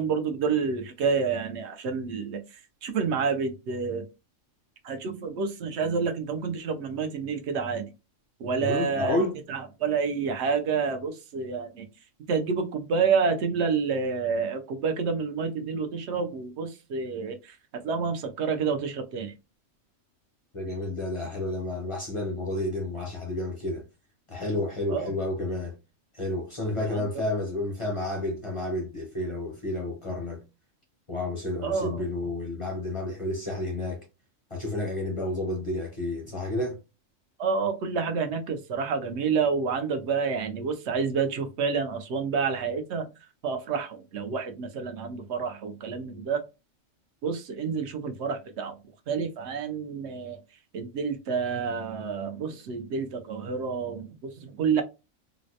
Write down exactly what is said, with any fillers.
برضك ده الحكاية يعني عشان ال تشوف المعابد، هتشوف بُص مش عايز أقول لك أنت ممكن تشرب من مَيّة النيل كده عادي، إمم، ولا معقول! تتعب ولا أي حاجة، بُص يعني أنت هتجيب الكوباية هتملى ال الكوباية كده من مَيّة النيل وتشرب، وبُص هتلاقيها مَيّة مسكّرة كده وتشرب تاني. ده جميل ده، ده حلو ده ما أنا باحسب بقى إن الموضوع ده قديم وما عادش حد بيعمل كده، ده حلو، حلو، آه. حلو أوي كمان، حلو، خصوصًا إن فيها كمان فيها زي ما بيقولوا فيها معابد، فيها معابد فيلة وفيلة وكرنك وأبو سمبل وأبو آه. سمبل والمعبد المعبد الحيواني السحري هناك، هتشوف هناك أجانب بقى وضابط الدنيا أكيد، صح كده؟ آه، آه، كل حاجة هناك الصراحة جميلة، وعندك بقى يعني بُص عايز بقى تشوف فعلًا أسوان بقى على حقيقتها في أفراحهم، لو واحد مثلًا عنده فرح وكلام من ده، بُص انزل شوف الفرح بتاعهم، مختلف عن الدلتا، بُص الدلتا، القاهرة، بُص كل